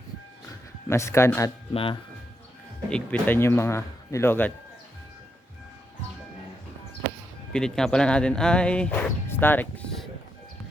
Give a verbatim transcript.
maskan at maigpitan yung mga nilogat. Pilit nga pala natin ay Starex.